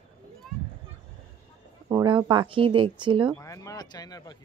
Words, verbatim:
ওরা পাখি দেখছিল।